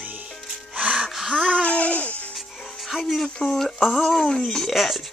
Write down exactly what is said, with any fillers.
Hi. Hi, beautiful. Oh, yes.